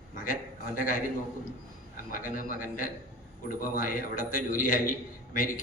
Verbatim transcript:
മകൻ അവൻ്റെ കാര്യം നോക്കുന്നു. മകന് മകൻ്റെ കുടുംബമായി അവിടുത്തെ ജോലിയായി അമേരിക്ക